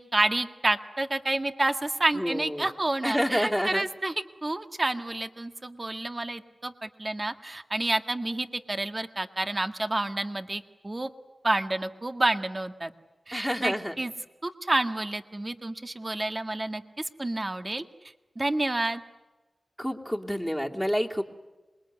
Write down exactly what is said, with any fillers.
काडी टाकतं का काय मी तर असंच सांगते नाही का? हो. हो ना. खरंच तुम्ही खूप छान बोलले. तुमचं बोलणं मला इतकं पटलं ना आणि आता मीही ते करेल बरं का. कारण आमच्या भावंडांमध्ये खूप भांडणं, खूप भांडणं होतात. नक्कीच. खूप छान बोलले तुम्ही. तुमच्याशी बोलायला मला नक्कीच पुन्हा आवडेल. धन्यवाद. खूप खूप धन्यवाद. मलाही खूप